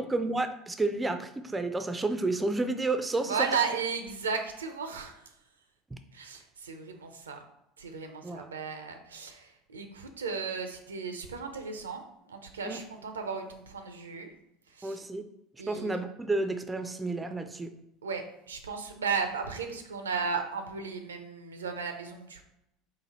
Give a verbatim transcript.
comme moi, parce que lui, après, il pouvait aller dans sa chambre jouer son jeu vidéo sans se sentir. Voilà, exactement. C'est vraiment ça. C'est vraiment ouais. ça. Bah, écoute, euh, c'était super intéressant. En tout cas, ouais. je suis contente d'avoir eu ton point de vue. Moi aussi. Je pense Et... qu'on a beaucoup de, d'expériences similaires là-dessus. Ouais, je pense. Bah, après, parce qu'on a un peu les mêmes hommes à la maison, tu